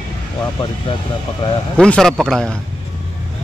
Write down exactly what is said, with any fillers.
वहाँ पर इतना इतना पकड़ाया है। कौन शराब पकड़ाया है?